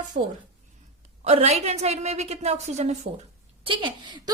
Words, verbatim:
Four और right hand side में भी कितने ऑक्सीजन है, फोर। ठीक है, तो